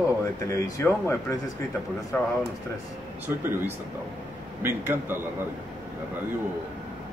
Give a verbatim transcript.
¿O de televisión o de prensa escrita? Porque has trabajado en los tres. Soy periodista, Tavo. Me encanta la radio. La radio